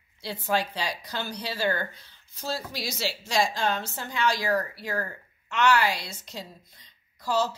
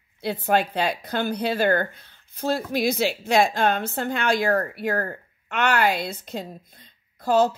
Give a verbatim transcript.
it's like that come hither flute music that um, somehow your your eyes can call